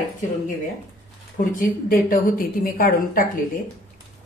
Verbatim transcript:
चिरून घेऊया. पुढची देठ होती ती मी काढून टाकलेली.